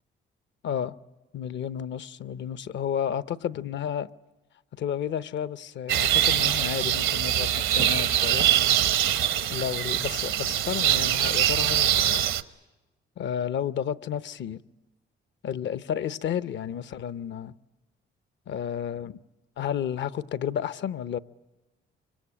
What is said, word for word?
اه، مليون ونص، مليون ونص. هو اعتقد انها هتبقى بعيدة شوية، بس اعتقد ان احنا عادي ممكن نضغط نفسنا شوية. لو بس بس فعلا يعني يا ترى هل آه لو ضغطت نفسي ال- الفرق يستاهل يعني مثلا؟ آه هل هاخد تجربة احسن ولا؟